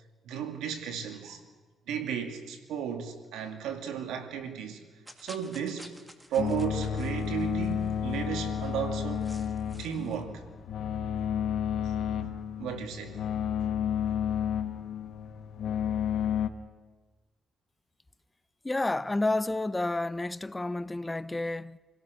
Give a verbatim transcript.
group discussions, debates, sports, and cultural activities. So, this promotes creativity, leadership, and also teamwork. What do you say? Yeah, and also the next common thing like a